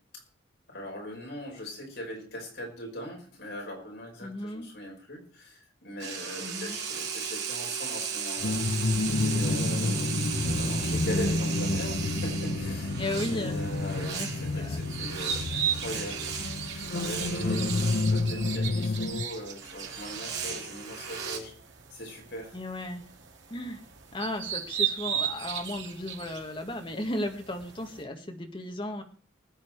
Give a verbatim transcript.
Alors le nom, je sais qu'il y avait une cascade dedans, mais alors le nom exact, Mmh je me mh. souviens plus. Mais, heu, Mmh beh, mh. j'étais j'étais enfant à ce moment-là et heu, alors j'ai galéré comme jamais, hein. Et oui, heu, ouais. C'est vrai que c'était, heu, ouais, il y avait pareil, je faisais mes gâteaux, heu, tu vois? Je me lançais je me lançais à gauche. C'est super. Et ouais. Ah ça puis c'est souvent alors à moins de vivre, heu, là-bas, mais la plupart du temps, c'est assez dépaysant.